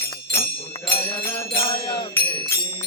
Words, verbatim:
संपूर्ण जय